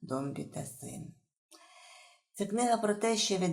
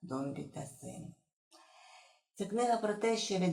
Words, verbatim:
доньки та син. Це книга про те, що від